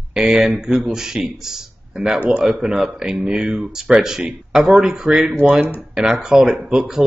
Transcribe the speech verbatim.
and Google Sheets, and that will open up a new spreadsheet. I've already created one and I called it Book Collection.